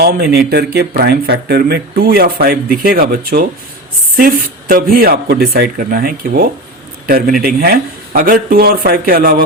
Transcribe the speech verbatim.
Denominator के prime factor में to या फाइव दिखेगा बच्चों, सिर्फ तभी आपको डिसाइड करना है कि वो टर्मिनेटिंग है। अगर टू और फाइव के अलावा